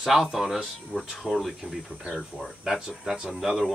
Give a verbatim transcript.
south on us, we're totally can be prepared for it. That's a, that's another one.